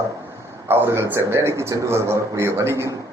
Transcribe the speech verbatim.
அவர்கள் வேலைக்கு சென்று வரக்கூடிய வழியில்